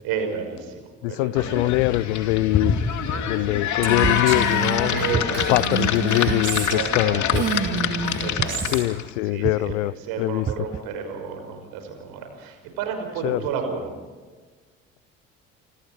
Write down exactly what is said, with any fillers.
È bravissimo. Di solito sono nere con dei delle, con dei rilievi, no? Pattern di rilievi costanti. Sì, sì, sì, sì, vero, sì, vero. Servono per rompere l'onda sonora. E parlami un po' certo. del tuo lavoro.